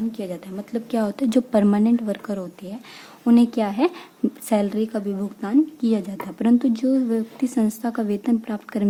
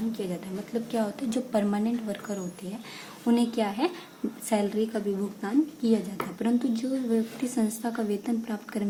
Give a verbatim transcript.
किया जाता है। मतलब क्या होता है, जो परमानेंट वर्कर होती है उन्हें क्या है, सैलरी का भी भुगतान किया जाता है, परंतु जो व्यक्ति संस्था का वेतन प्राप्त कर्मचारी